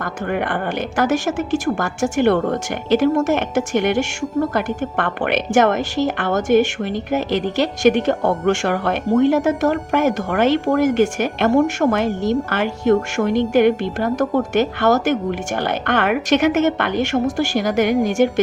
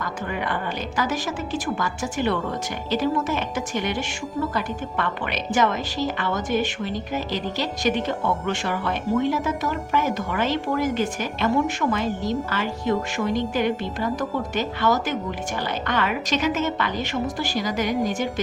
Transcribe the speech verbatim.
পাথরের আড়ালে। তাদের সাথে কিছু বাচ্চা ছেলেও রয়েছে। এদের মধ্যে একটা ছেলের শুকনো কাঠিতে পা পড়ে যাওয়ায় সেই আওয়াজে সৈনিকরা এদিকে সেদিকে অগ্রসর হয়। মহিলাদের দল প্রায় ধরাই পড়ে গেছে। এমন সময় লিম আর হিউ সৈনিকদের বিভ্রান্ত করতে হাওয়াতে গুলি চালায় আর সেখান থেকে পালিয়ে সমস্ত সেনাদের নিজের